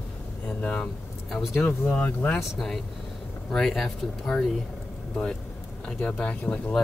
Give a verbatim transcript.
And um, I was gonna vlog last night right after the party, but I got back at like eleven.